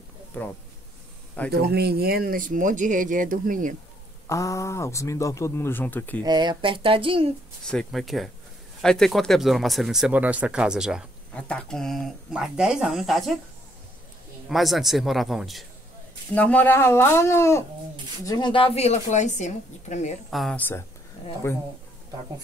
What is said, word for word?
Pronto. Aí dos tem... meninos, um monte de rede é dos meninos. Ah, os meninos dormem todo mundo junto aqui. É, apertadinho. Sei como é que é. Aí tem quanto tempo, dona Marcelina, você mora nessa casa já? Ela tá com mais de dez anos, tá, Tico? Mas antes, vocês moravam onde? Nós morávamos lá no... de Rondar a Vila, lá em cima, de primeiro. Ah, certo. É. Tá com...